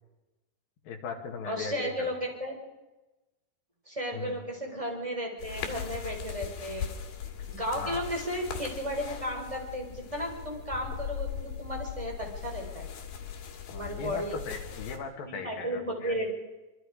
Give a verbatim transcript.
इस बात से तो मैं और भी एग्री शहर के लोग करूँगा। कैसे शहर के लोग हुँ। कैसे घर में रहते हैं, घर में बैठे रहते हैं। गाँव के लोग हाँ, कैसे खेती-बाड़ी में काम करते हैं, जितना तुम काम करोगे उतनी तुम्हारी सेहत अच्छा रहता है, तुम्हारी ये बात बॉडी तो सही ये बात तो सही कह रहे हो आप। डिहाइड्रेट होती यार, रहती है।